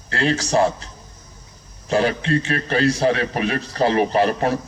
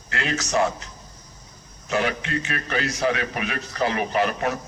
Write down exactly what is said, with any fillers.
एक साथ तरक्की के कई सारे प्रोजेक्ट्स का लोकार्पण